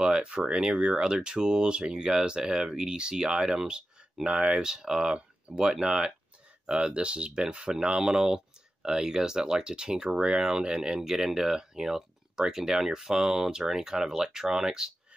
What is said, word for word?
But for any of your other tools, or you guys that have E D C items, knives, uh, whatnot, uh, this has been phenomenal. Uh, you guys that like to tinker around and, and get into, you know, breaking down your phones or any kind of electronics,